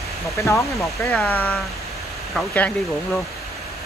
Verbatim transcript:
một cái nón với một cái uh, khẩu trang đi ruộng luôn.